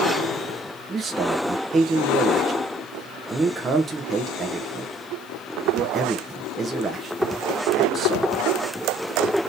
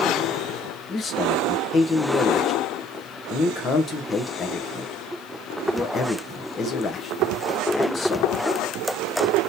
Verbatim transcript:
You start with hating your logic, and you contemplate everything. Your everything is irrational. That's all.